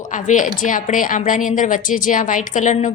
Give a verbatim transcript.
હવે જે આપણે આંબળાની અંદર વચ્ચે જે આ વ્હાઇટ કલરનો